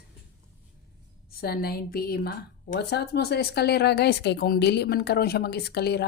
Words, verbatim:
sa nine p m ah. Watch out mo sa eskalera guys, kay kung dili man karon siya mag-eskalera